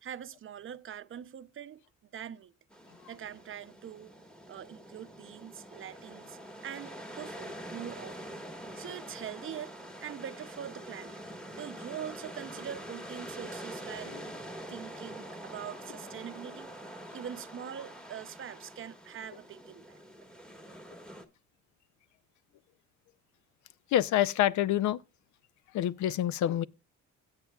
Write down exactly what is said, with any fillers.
have a smaller carbon footprint than meat. Like I'm trying to uh, include beans, lentils, and tofu more often. So it's healthier and better for the planet. Do you also consider protein sources while thinking about sustainability? Even small uh, swaps can have a big impact. Yes, I started, you know, replacing some meat